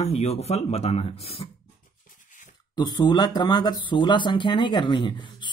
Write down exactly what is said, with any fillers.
योगफल बताना है। तो सोलह क्रमागत सोलह संख्या नहीं करनी है,